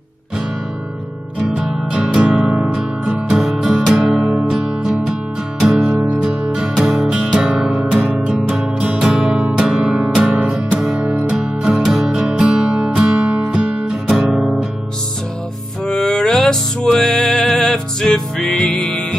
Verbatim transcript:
Suffered a swift defeat.